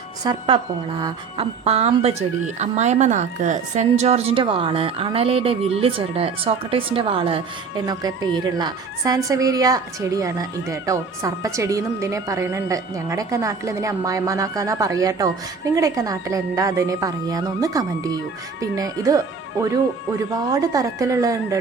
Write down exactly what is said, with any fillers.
സർപ്പപ്പോള, പാമ്പ് ചെടി, അമ്മായിമ്മ നാക്ക്, സെൻറ്റ് ജോർജിൻ്റെ വാള്, അണലയുടെ വില്ല് ചെറുട്, സോക്രട്ടീസിൻ്റെ വാള് എന്നൊക്കെ പേരുള്ള സാൻസവേരിയ ചെടിയാണ് ഇത് കേട്ടോ. സർപ്പച്ചെടിയെന്നും ഇതിനെ പറയുന്നുണ്ട്. ഞങ്ങളുടെയൊക്കെ നാട്ടിൽ ഇതിനെ അമ്മായിമ്മ നാക്കാന്നാ പറയുക കേട്ടോ. നിങ്ങളുടെയൊക്കെ നാട്ടിൽ എന്താ അതിനെ പറയാമെന്നൊന്ന് കമൻറ്റ് ചെയ്യൂ. പിന്നെ ഇത് ഒരു ഒരുപാട് തരത്തിലുള്ളതുണ്ട്